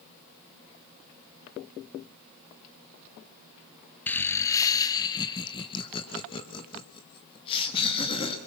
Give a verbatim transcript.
(no speech)